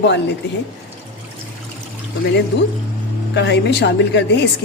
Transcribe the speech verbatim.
उबाल लेते हैं। तो मैंने दूध कढ़ाई में शामिल कर दिए। इसकी